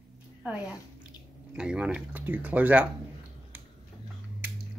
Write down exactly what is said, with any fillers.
Oh yeah. Now you want to do close out?